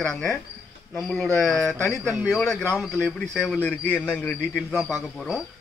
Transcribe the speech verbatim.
நம்மளோட தனித்தன்மையோட கிராமத்துல எப்படி சேவல் இருக்கு என்னங்கிற டீடைல்ஸ் தான் பார்க்க போறோம்.